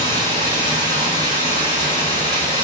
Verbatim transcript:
(no speech)